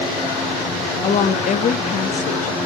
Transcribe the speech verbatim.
Along every passage